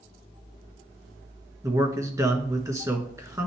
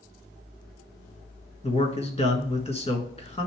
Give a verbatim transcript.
The work is done with the silk